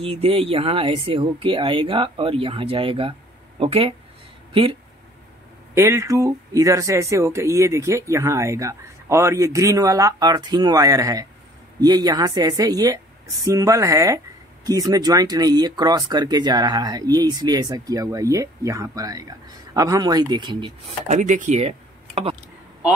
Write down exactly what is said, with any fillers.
सीधे यहाँ ऐसे होके आएगा और यहाँ जाएगा। ओके, फिर एल टू इधर से ऐसे होके ये देखिए यहाँ आएगा, और ये ग्रीन वाला अर्थिंग वायर है, ये यहाँ से ऐसे, ये सिंबल है कि इसमें ज्वाइंट नहीं, ये क्रॉस करके जा रहा है, ये इसलिए ऐसा किया हुआ है, ये यहाँ पर आएगा। अब हम वही देखेंगे। अभी देखिए, अब